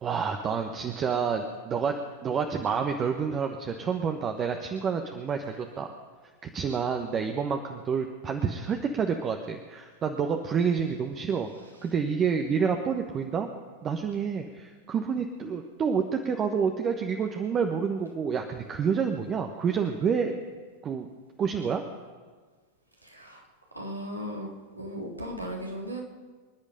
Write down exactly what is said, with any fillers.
와, 난 진짜 너가 너같이 마음이 넓은 사람 진짜 처음 본다. 내가 친구 하나 정말 잘 뒀다. 그치만 내가 이번만큼 널 반드시 설득해야 될 것 같아. 난 너가 불행해지는 게 너무 싫어. 근데 이게 미래가 뻔히 보인다? 나중에 그분이 또, 또 어떻게 가서 어떻게 할지 이건 정말 모르는 거고. 야, 근데 그 여자는 뭐냐? 그 여자는 왜 그 꼬신 거야? 아, 그 오빠가 말하기로는